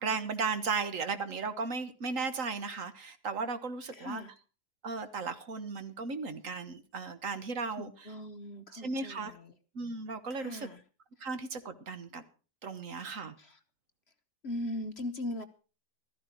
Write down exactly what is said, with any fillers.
แรงบันดาลใจ หรืออะไรแบบนี้ เราก็ไม่ ไม่แน่ใจนะคะ แต่ว่าเราก็รู้สึกคว่่า ะ เอ่อ แต่ละคนมันก็ไม่เหมือนกัน เอ่อ การที่เรา ถูกต้อง เขใช้า่ไหมใจ คะ อืม เราก็เลยครู่้สึกะ ค่อนข้างที่จะกดดันกับตรงเนี้ยค่ะ อืม จริง ๆ แล้ว